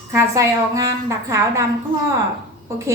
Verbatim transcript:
ขาดใส่ออกงานดักขาวดำก็โอเค